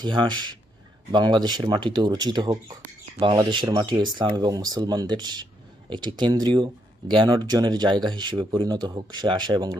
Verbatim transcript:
ইতিহাস বাংলাদেশের মাটিতেও রচিত হোক। বাংলাদেশের মাটি ইসলাম এবং মুসলমানদের একটি কেন্দ্রীয় জ্ঞান অর্জনের জায়গা হিসেবে পরিণত হোক, সে আশা এবং